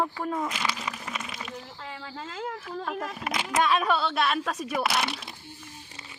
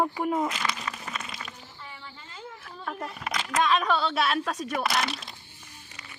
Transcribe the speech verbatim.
Puno. Ay, manana yan. Puno natin. Gaan ho, gaan pa si Joanne.